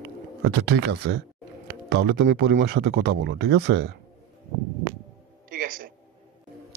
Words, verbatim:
আচ্ছা ঠিক আছে, তাহলে তুমি পরিমার সাথে কথা বলো, ঠিক আছে? ঠিক আছে।